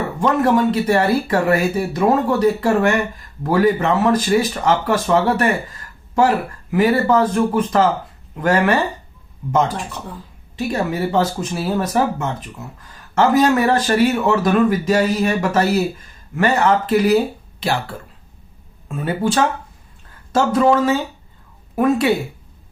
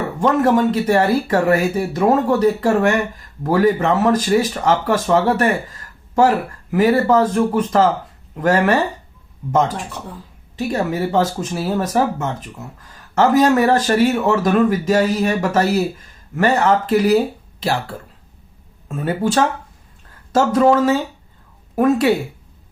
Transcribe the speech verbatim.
वनगमन की तैयारी कर रहे थे। द्रोण को देखकर वह बोले, ब्राह्मण श्रेष्ठ, आपका स्वागत है, पर मेरे पास जो कुछ था वह मैं बांट चुका हूँ। ठीक है, मेरे पास कुछ नहीं है, मैं सब बांट चुका हूँ। अब यह मेरा शरीर और धनुर्विद्या ही है, बताइए मैं आपके लिए क्या करूं? उन्होंने पूछा। तब द्रोण ने उनके